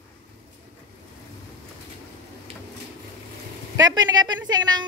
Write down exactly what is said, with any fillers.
Kevin Kevin sing nang